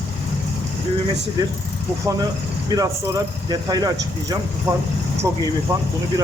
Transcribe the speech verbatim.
düğmesidir. Bu fanı biraz sonra detaylı açıklayacağım. Bu fan çok iyi bir fan. Bunu biraz